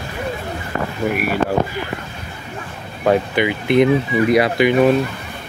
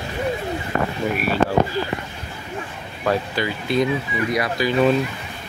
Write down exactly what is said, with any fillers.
May ilaw. five thirteen in the afternoon.